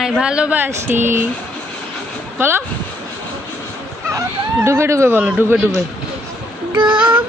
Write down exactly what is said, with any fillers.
ভালোবাসি বলো ডুবে ডুবে বলো ডুবে ডুবে